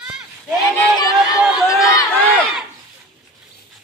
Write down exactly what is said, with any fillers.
તેને લોકો બળાત્કાર